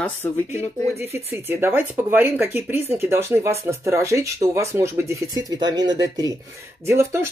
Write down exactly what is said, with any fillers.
Выкинутые. О дефиците. Давайте поговорим, какие признаки должны вас насторожить, что у вас может быть дефицит витамина дэ три. Дело в том, что